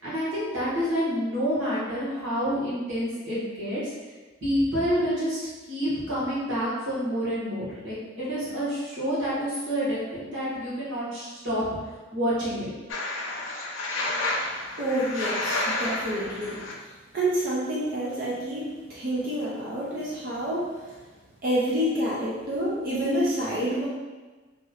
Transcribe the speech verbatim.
And I think that is why no matter how intense it gets, people will just keep coming back for more and more. Like, it is a show that is so addictive that you cannot stop watching it. Oh, yes, definitely. And something else I keep thinking about is how every character, even the side